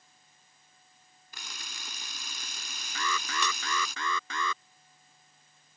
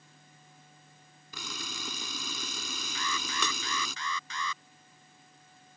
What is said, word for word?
(no speech)